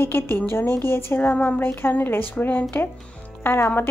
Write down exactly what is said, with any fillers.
থেকে তিনজনে গিয়েছিলাম আমরা এখানে রেস্টুরেন্টে। আর আমাদের